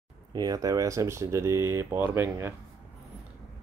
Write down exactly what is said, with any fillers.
Iya, T W S-nya bisa jadi powerbank ya.